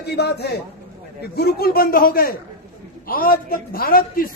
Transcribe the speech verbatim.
की बात है कि गुरुकुल बंद हो गए। आज तक भारत की